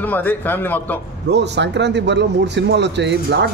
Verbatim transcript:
మాది ఫ్యామిలీ మొత్తం. బ్రో సంక్రాంతి బరిలో మూడు సినిమాలు వచ్చాయి. బ్లాక్